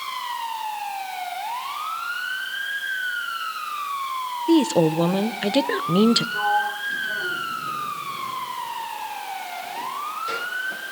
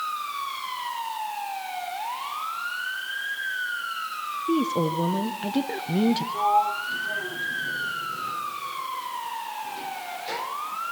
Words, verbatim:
Please, old woman, I did not mean to.